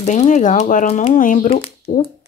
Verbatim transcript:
Bem legal, agora eu não lembro o